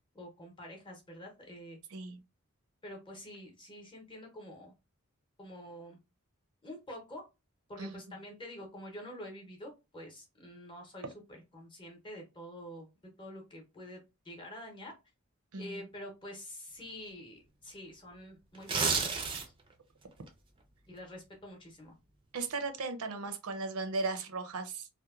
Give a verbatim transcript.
o con parejas, ¿verdad? Eh, Sí, pero pues sí, sí, sí entiendo como, como un poco, porque pues ujú, también te digo, como yo no lo he vivido, pues no soy súper consciente de todo, de todo lo que puede llegar a dañar, eh, ujú. pero pues sí, sí, son muy bonitas y las respeto muchísimo. Estar atenta nomás con las banderas rojas.